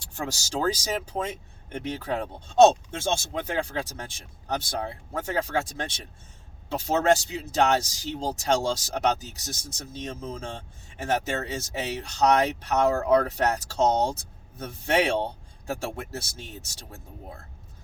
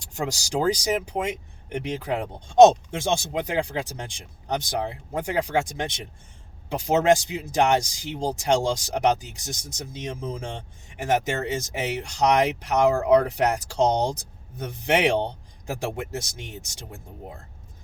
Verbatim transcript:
from a story standpoint, it'd be incredible. Oh, there's also one thing I forgot to mention. I'm sorry. One thing I forgot to mention. Before Rasputin dies, he will tell us about the existence of Neomuna and that there is a high-power artifact called the Veil that the Witness needs to win the war.